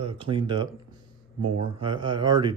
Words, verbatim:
uh, cleaned up more. I, I already